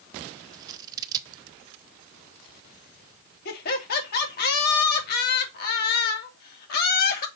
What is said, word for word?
(no speech)